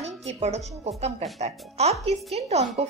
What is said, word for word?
के प्रोडक्शन को कम करता है। आपकी स्किन टोन को